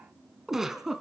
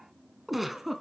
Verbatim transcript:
(no speech)